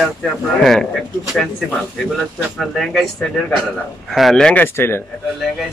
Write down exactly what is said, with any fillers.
আছে আপনার একটু ফ্যান্সি মাল, এগুলো হচ্ছে আপনার লেহেঙ্গা স্টাইলের গারারা। হ্যাঁ লেহেঙ্গা স্টাইলের, এটা লেহেঙ্গা